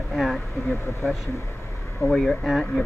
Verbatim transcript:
at in your profession, or where you're at in your